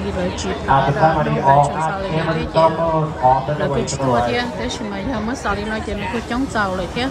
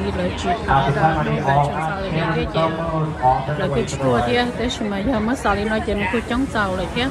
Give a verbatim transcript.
rồi chỉ phá ra đâu về trong sau này cái gì rồi cái chua thế thế mà giờ mới sau này nói chuyện cô chống giàu lại thế